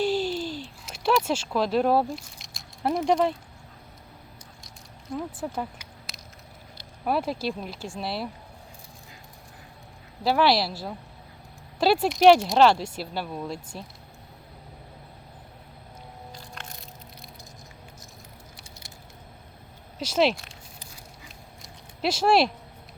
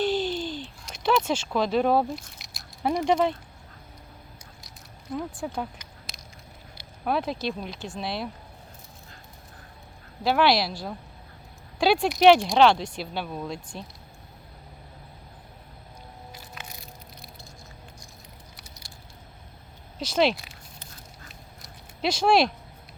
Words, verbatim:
Хто це шкоду робить? А ну давай. Ну це так. Ось такі гульки з нею. Давай, Енджел. тридцять п'ять градусів на вулиці. Пішли. Пішли.